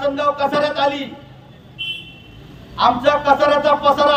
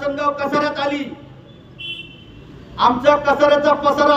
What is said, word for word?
संघ कसाऱ्यात आली, आमच्या कसाऱ्याचा पसारा